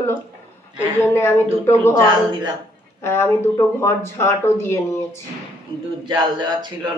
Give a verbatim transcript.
এই জন্য আমি দুটো ঘর দিলাম, আমি দুটো ঘর ঝাঁটও দিয়ে নিয়েছি। দুধ জাল দেওয়া ছিল